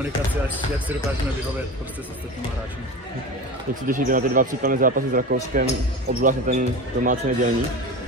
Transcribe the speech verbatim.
Komunikace, až jak si dokážeme vyhovět prostě s ostatními hráči. Jak se těšíte na ty dva případné zápasy s Rakouskem, obzvlášť ten domácí nedělní?